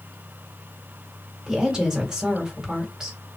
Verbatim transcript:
The edges are the sorrowful parts.